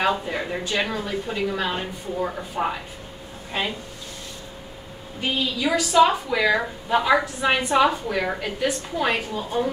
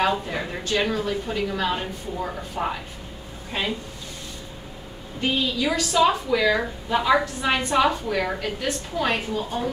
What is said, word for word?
out there. They're generally putting them out in four or five. Okay? The, your software, the ArcDesign software, at this point will only